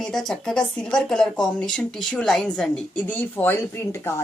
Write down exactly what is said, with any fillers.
మీద చక్కగా silver colour combination tissue lines అండి. ఇది ఫాయిల్ ప్రింట్ కాదు.